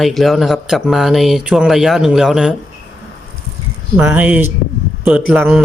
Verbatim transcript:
อีกแล้วนะครับกลับมาในช่วงระยะหนึ่งแล้วนะมาให้เปิดรัง